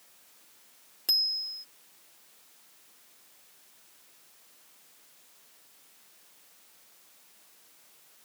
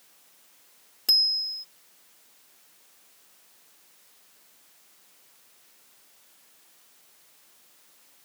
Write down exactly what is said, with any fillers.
(no speech)